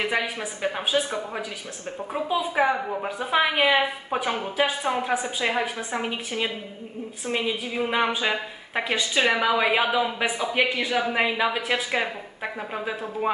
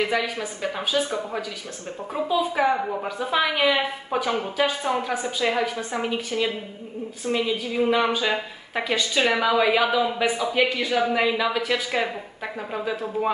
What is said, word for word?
Zwiedzaliśmy sobie tam wszystko, pochodziliśmy sobie po Krupówkach, było bardzo fajnie, w pociągu też całą trasę przejechaliśmy sami, nikt się nie, w sumie nie dziwił nam, że takie szczyle małe jadą bez opieki żadnej na wycieczkę, bo tak naprawdę to była